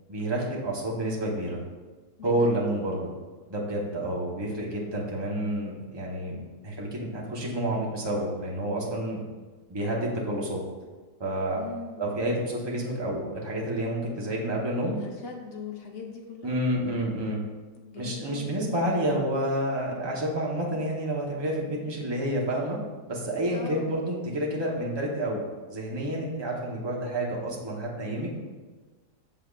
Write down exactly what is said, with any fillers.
بيرخي الأعصاب بنسبة كبيرة. هو بجد. والليمون برضه، ده بجد اه بيفرق جدا كمان، يعني هيخليك هتخش في نوم عميق بسببه، لأن هو أصلا بيهدي التقلصات. مم. فلو في أي تقلصات في جسمك أو الحاجات اللي هي ممكن تزعجنا قبل النوم. الخد والحاجات دي كلها. امم امم امم. مش جامد مش قوي. بنسبة عالية، هو عشان عامة يعني لو هتعمليها في البيت مش اللي هي فاهمة، بس أيا كان اه. برضه أنت كده كده منتاليتي أو ذهنيا أنت عارفة إنك واخدة حاجة أصلا هتنيمك.